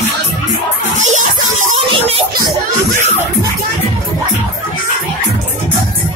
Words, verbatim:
Hey, y'all, so the whole name messed up.